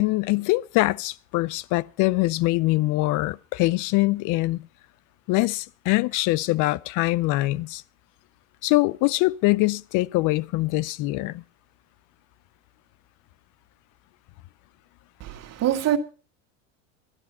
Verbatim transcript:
And I think that perspective has made me more patient and less anxious about timelines. So, what's your biggest takeaway from this year? Well, for